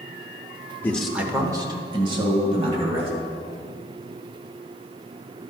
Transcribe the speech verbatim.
This I promised, and so the matter rested.